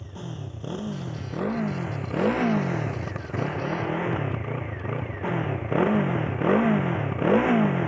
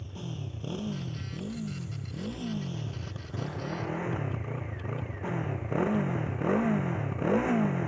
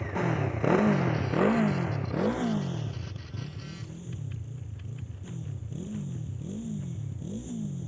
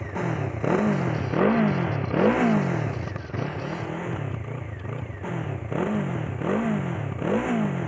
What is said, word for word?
(no speech)